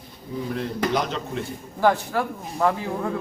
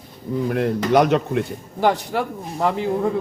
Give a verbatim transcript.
মানে লাল জট খুলেছে? না, সেটা আমি ওইভাবে